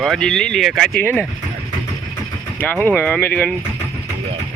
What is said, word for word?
હજી લીલી હે કાચી હે ને ના શું હે અમેરિકન